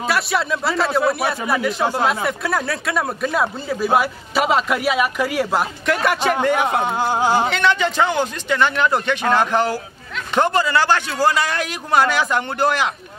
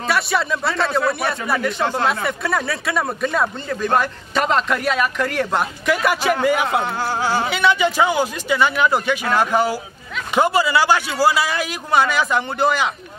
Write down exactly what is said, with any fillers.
tashi nan baka da wani explanation ba ma sai kana nan kana magana abin da bai ba ta ba kariya ya kariye ba kai ka ce me ya faru ina je can office na na dauke shi na kawo saboda na bashi gona yayi kuma ana ya samu doya